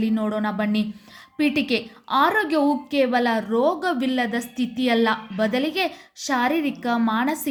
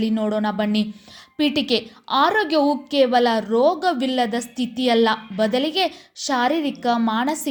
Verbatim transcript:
ನೋಡೋಣ ಬನ್ನಿ. ಪೀಠಿಕೆ ಆರೋಗ್ಯವು ಕೇವಲ ರೋಗವಿಲ್ಲದ ಸ್ಥಿತಿಯಲ್ಲ, ಬದಲಿಗೆ ಶಾರೀರಿಕ, ಮಾನಸಿಕ